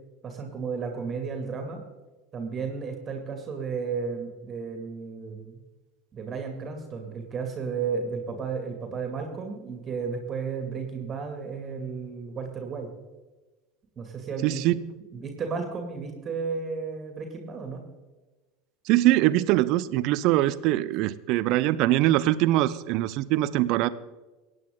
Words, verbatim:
pasan como de la comedia al drama. También está el caso de, del- de Bryan Cranston, el que hace de- del papá, de- el papá de Malcolm y que después Breaking Bad es el Walter White. No sé si Sí, habéis vis- sí, viste Malcolm y viste Breaking Bad, ¿o no? sí, sí, he visto los dos. Incluso este, este Brian también en los últimos, en las últimas temporadas.